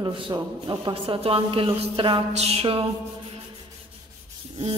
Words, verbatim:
lo so, ho passato anche lo straccio